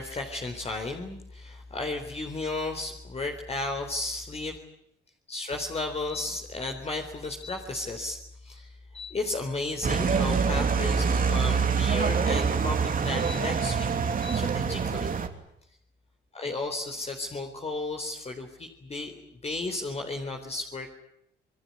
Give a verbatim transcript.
reflection time. I review meals, workouts, sleep, stress levels, and mindfulness practices. It's amazing how pathways become clear and how we plan next week strategically. I also set small goals for the week ba- based on what I notice work